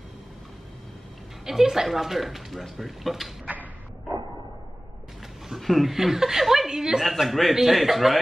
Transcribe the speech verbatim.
It tastes like rubber. Raspberry. What? What you just... That's a great taste, right?